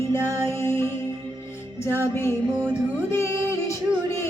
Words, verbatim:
যাবে মধুদের সুরে।